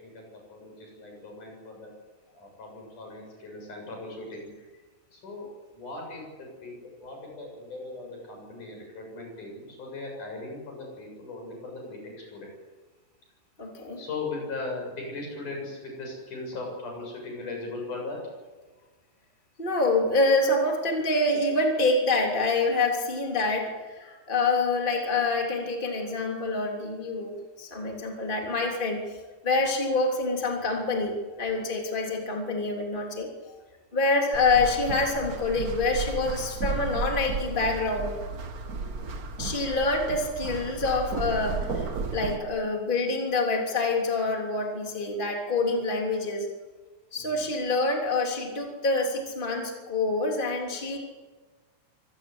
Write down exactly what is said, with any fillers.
in terms of which is like domain for the uh, problem solving skills and troubleshooting. So what if the people, what if the interview or the company recruitment team, so they are hiring for the people only for the B Tech student. Okay. So with the degree students with the skills of troubleshooting will eligible for that? No, uh, some of them they even take that. I have seen that. Uh, like uh, I can take an example or give you some example that my friend, where she works in some company, I would say X Y Z company, I will not say, where uh, she has some colleague where she was from a non-I T background. She learned the skills of uh, like uh, building the websites or what we say that coding languages. So she learned, uh, she took the six months course and she